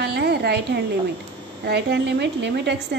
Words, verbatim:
है right hand limit, right hand limit limit extension